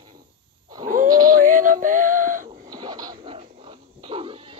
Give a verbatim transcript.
Oh, yan na ba?